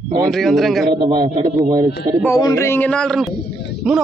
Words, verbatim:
Boundary வந்துருங்க. Boundary இங்க நாலு ரன். மூணு